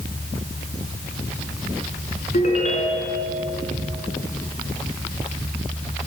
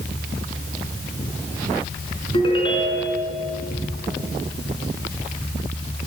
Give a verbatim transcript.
(no speech)